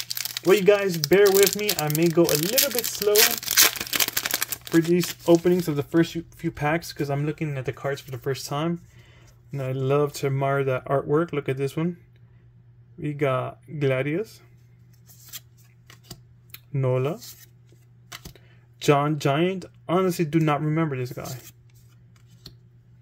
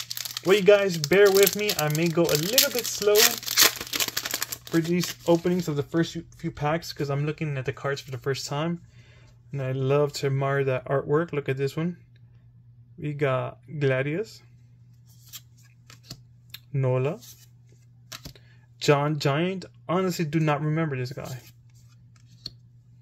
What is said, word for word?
Will you guys bear with me? I may go a little bit slow for these openings of the first few packs because I'm looking at the cards for the first time. And I love to admire that artwork. Look at this one. We got Gladius, Nola, John Giant. Honestly, do not remember this guy.